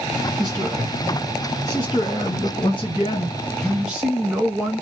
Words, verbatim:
Sister Anne, Sister Anne, look once again. Can you see no one